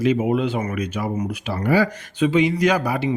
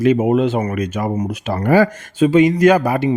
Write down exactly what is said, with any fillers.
Bowlers அவங்களுடைய ஜாபை முடிச்சிட்டாங்க. ஸோ இப்போ இந்தியா பேட்டிங்